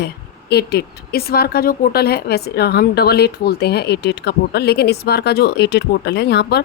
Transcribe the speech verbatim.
है eight eight, इस बार का जो पोर्टल है, वैसे हम डबल एट बोलते हैं एट एट का पोर्टल, लेकिन इस बार का जो एट एट पोर्टल है यहाँ पर